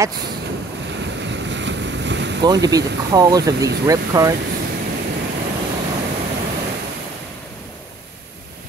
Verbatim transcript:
That's going to be the cause of these rip currents.